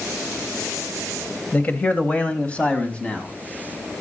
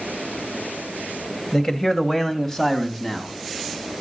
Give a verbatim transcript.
They could hear the wailing of sirens now.